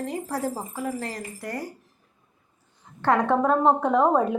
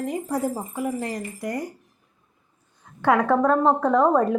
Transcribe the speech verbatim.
పది మొక్కలు ఉన్నాయి అంతే. కనకాంబరం మొక్కలో వడ్లు